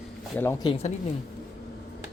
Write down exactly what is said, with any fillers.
เดี๋ยวลองเพลงสักนิดนึง